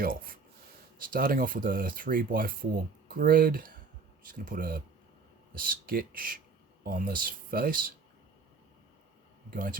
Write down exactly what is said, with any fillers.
off. Starting off with a three by four grid, just going to put a, a sketch on this face. I'm going